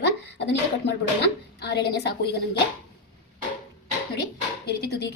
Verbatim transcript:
ಅದನ್ನ ಈಗ ಕಟ್ ಮಾಡಿಬಿಡೋಣ. ಆರೆಳೆನೇ ಸಾಕು ಈಗ ನನಗೆ. ನೋಡಿ ಈ ರೀತಿ ತುದಿ